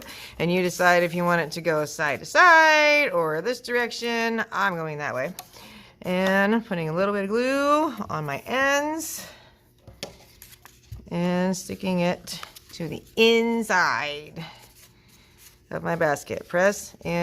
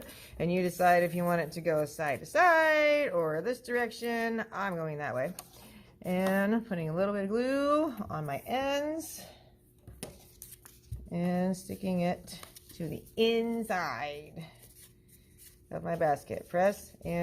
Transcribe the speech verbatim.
and you decide if you want it to go side to side or this direction. I'm going that way. And putting a little bit of glue on my ends and sticking it to the inside of my basket. Press and